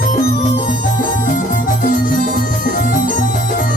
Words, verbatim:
(no speech)